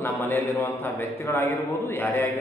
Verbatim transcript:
ನಮ್ಮ ಮನೆಯಲ್ಲಿರುವಂತಹ ವ್ಯಕ್ತಿಗಳಾಗಿರ್ಬೋದು, ಯಾರೇ ಆಗಿರ್ಬೋದು